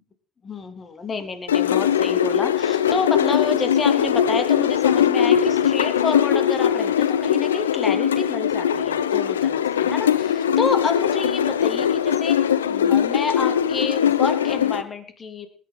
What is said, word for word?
हुँ, हुँ। नहीं, नहीं, नहीं, नहीं, बहुत सही बोला। तो मतलब जैसे आपने बताया तो मुझे समझ में आया कि स्ट्रेट फॉरवर्ड अगर आप रहते हो तो कहीं न कहीं क्लैरिटी मिल जाती है दोनों तरफ से, है ना? तो अब मुझे ये बताइए कि जैसे म मैं आपके वर्क एनवायरनमेंट की